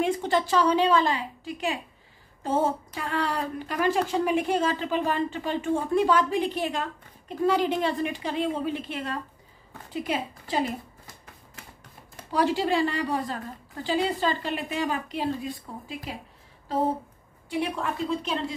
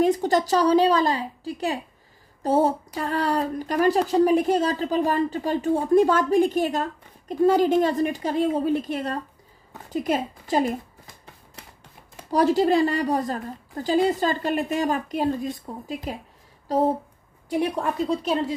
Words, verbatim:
Means कुछ अच्छा होने वाला है, ठीक है। तो कमेंट सेक्शन में लिखिएगा ट्रिपल वन ट्रिपल टू, अपनी बात भी लिखिएगा, कितना रीडिंग रेजोनेट कर रही है वो भी लिखिएगा, ठीक है। चलिए पॉजिटिव रहना है बहुत ज़्यादा। तो चलिए स्टार्ट कर लेते हैं अब आपकी एनर्जीज को, ठीक है। तो चलिए आपकी खुद की एनर्जी